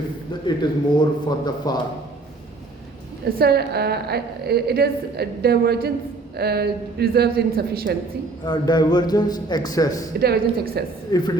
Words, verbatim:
it is more for the far. Sir, uh, I, it is divergence uh, reserves insufficiency. Uh, divergence excess. Divergence excess. If it